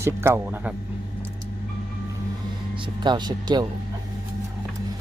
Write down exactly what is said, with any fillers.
สิบเก้านะครับสิบเก้าเชคเกล